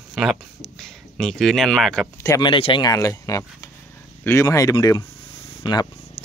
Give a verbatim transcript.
นะครับนี่คือแน่นมากครับแทบไม่ได้ใช้งานเลยนะครับรื้อมาให้เดิมๆนะครับ